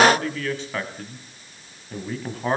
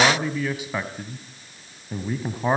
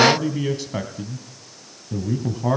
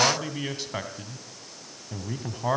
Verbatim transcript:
hardly be expected, and we can hardly